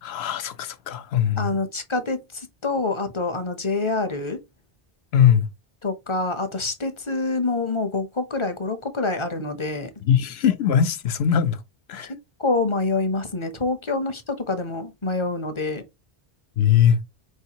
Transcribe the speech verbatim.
ああ、そっかそっか。うん。あの、地下鉄と、あと、あの、ジェイアール うん。とか、あと私鉄ももうごこくらい、ご、ろっこくらいあるので、えマジでそんなんの？結構迷いますね。東京の人とかでも迷うので、ええ